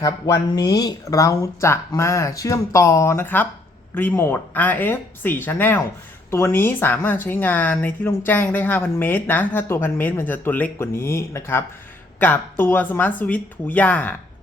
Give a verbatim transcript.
ครับวันนี้เราจะมาเชื่อมต่อนะครับรีโมท อาร์ เอฟ โฟร์ Channel ตัวนี้สามารถใช้งานในที่โล่งแจ้งได้ ห้าพัน เมตรนะถ้าตัวพันเมตรมันจะตัวเล็กกว่านี้นะครับกับตัว Smart Switch Tuya